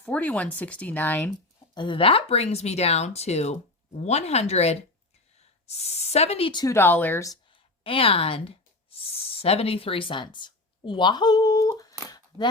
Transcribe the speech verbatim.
forty-one sixty-nine. That brings me down to one hundred seventy-two dollars and seventy-three cents. Wahoo!